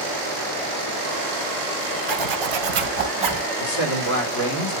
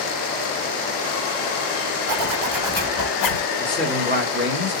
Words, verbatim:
Seven black rings.